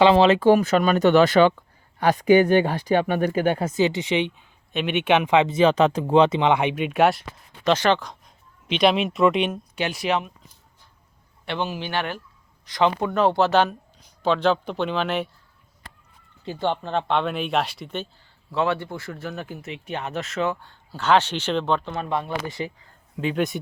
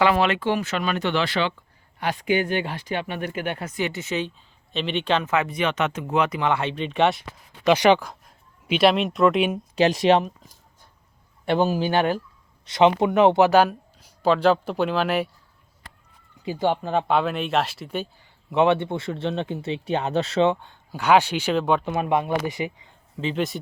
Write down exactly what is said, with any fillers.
আসসালামু আলাইকুম সম্মানিত দর্শক, আজকে যে ঘাসটি আপনাদেরকে দেখাচ্ছি এটি সেই আমেরিকান ফাইভ জি অর্থাৎ গুয়াতিমালা হাইব্রিড ঘাস। দর্শক, ভিটামিন, প্রোটিন, ক্যালসিয়াম এবং মিনারেল সম্পূর্ণ উপাদান পর্যাপ্ত পরিমাণে কিন্তু আপনারা পাবেন এই ঘাসটিতে। গবাদি পশুর জন্য কিন্তু একটি আদর্শ ঘাস হিসেবে বর্তমান বাংলাদেশে বিবেচিত।